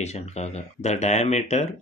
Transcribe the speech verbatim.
Kaga. The diameter